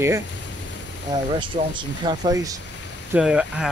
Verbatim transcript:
here, uh, restaurants and cafes, to have